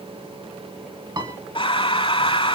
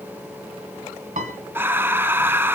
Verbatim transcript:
(no speech)